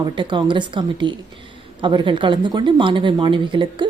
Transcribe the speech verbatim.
மாவட்ட காங்கிரஸ் கமிட்டி அவர்கள் கலந்து கொண்டு மாணவ மாணவிகளுக்கு